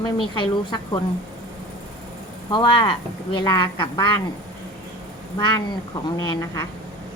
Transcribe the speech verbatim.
ไม่มีใครรู้สักคนเพราะว่าเวลากลับบ้านบ้านของแนนนะคะ